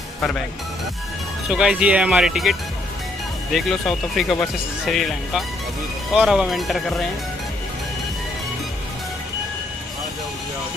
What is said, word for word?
पर bag. So guys ये है हमारी टिकट, देख लो, साउथ अफ्रीका वर्सेस श्रीलंका। और अब हम एंटर कर रहे हैं।